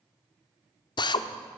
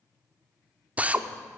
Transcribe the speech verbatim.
(no speech)